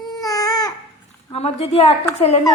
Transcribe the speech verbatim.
আমার যদি একটা ছেলে